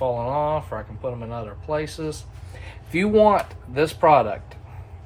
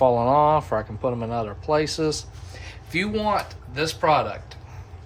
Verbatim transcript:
falling off, or I can put them in other places. If you want this product,